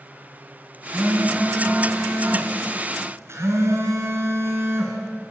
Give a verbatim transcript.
(no speech)